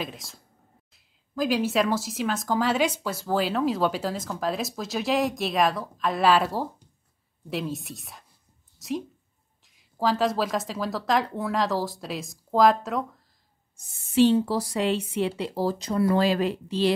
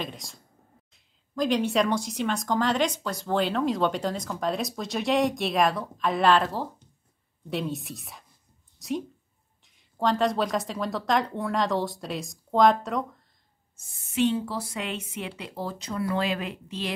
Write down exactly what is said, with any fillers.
Regreso. Muy bien, mis hermosísimas comadres, pues bueno, mis guapetones compadres, pues yo ya he llegado al largo de mi sisa, ¿sí? ¿Cuántas vueltas tengo en total? Una, dos, tres, cuatro, cinco, seis, siete, ocho, nueve, diez.